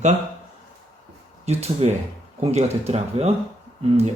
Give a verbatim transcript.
유튜브에 공개가 됐더라고요. 음,